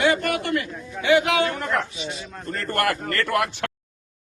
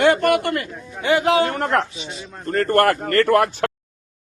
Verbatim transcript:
हे पळा तुम्ही हे जाऊ नका. तू नीट वाग नीट वाग.